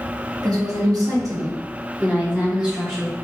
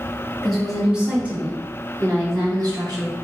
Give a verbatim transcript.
Because it was a new sight to me. You know, I examined the structure